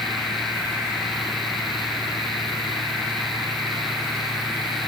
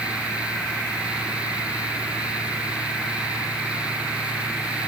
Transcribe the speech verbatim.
(no speech)